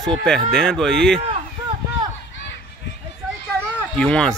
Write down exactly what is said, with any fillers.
Estou perdendo aí. E um a zero.